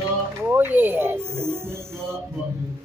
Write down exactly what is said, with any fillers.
Oh yes.